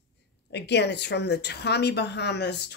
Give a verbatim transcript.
Again, it's from the Tommy Bahamas